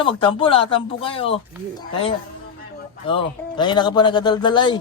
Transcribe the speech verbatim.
Magtampo, natampo kayo. Kaya, oh, kaya na ka pa nagadaldalay.